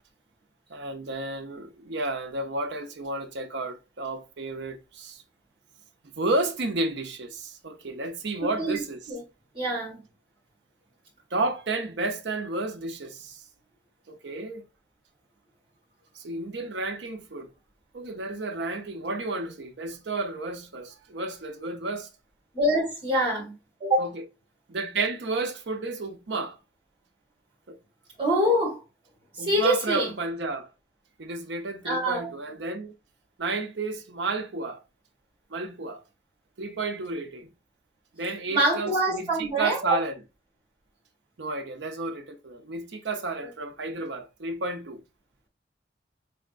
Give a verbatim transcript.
And then yeah, then what else you want to check out? Top favorites, worst Indian dishes. Okay, let's see what this is. Okay. Yeah. Top ten best and worst dishes. Okay, so Indian ranking food. Okay, there is a ranking. What do you want to see? Best or worst first? Worst. Let's go with worst. Yes, yeah. Okay, the tenth worst food is upma. Oh, Upma from seriously? Punjab. It is rated Uh, three point two. And then ninth is Malpua. Malpua. three point two rating. Then eighth comes Malpuas from Mirchika where? Salan. No idea. There's no rating for that. Mirchika Salan from Hyderabad. three point two.